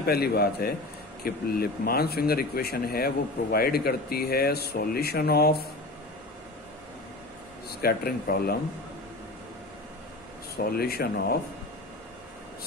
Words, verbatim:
पहली बात है कि लिपमान फिंगर इक्वेशन है वो प्रोवाइड करती है solution of scattering problem, solution of